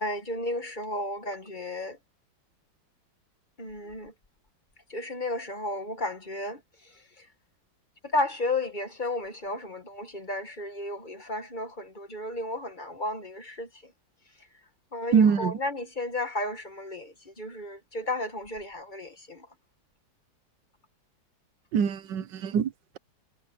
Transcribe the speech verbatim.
哎，就那个时候我感觉嗯，就是那个时候我感觉就大学里边虽然我没学到什么东西，但是也有也发生了很多就是令我很难忘的一个事情。完了以后，嗯，那你现在还有什么联系？就是就大学同学你还会联系吗？嗯，